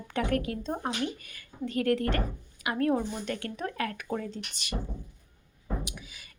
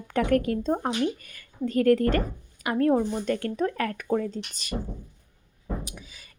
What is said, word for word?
টাকে কিন্তু আমি ধীরে ধীরে আমি ওর মধ্যে কিন্তু অ্যাড করে দিচ্ছি।